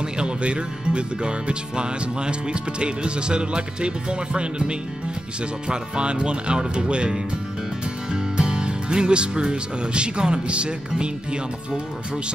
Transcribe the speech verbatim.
On the elevator with the garbage, flies, and last week's potatoes, I set it like a table for my friend and me. He says I'll try to find one out of the way. Then he whispers, uh, she gonna be sick? I mean pee on the floor or throw some